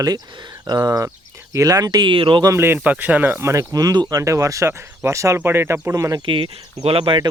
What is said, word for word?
ఎలాంటి రోగం లేని పక్షాన మనకు ముందు అంటే వర్ష వర్షాలు పడేటప్పుడు మనకి గొల బయట